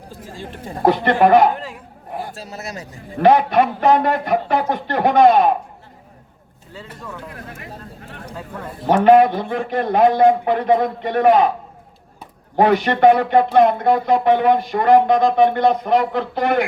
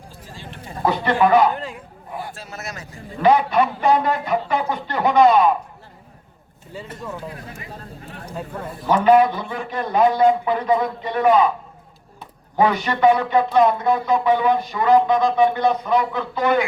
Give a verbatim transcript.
कुस्ती बघा, मला काय माहिती, न थांबता न थकता कुस्ती होणार. मुन्ना झुंझुरके लाल लाल परिधारण केलेला मुळशी तालुक्यातला अंधगावचा पैलवान शिवराम दादा तालमीला सराव करतोय.